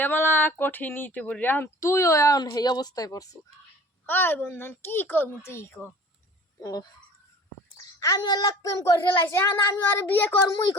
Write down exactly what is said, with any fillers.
এমালা কঠিন নিতে পড়ি এখন তুইও এখন এই অবস্থায় পড়ছু হয় বন্ধন কি করবো তুই কো আমি ওর প্রেম করে ফেলাইছি এখন আমি আর বিয়ে করবই।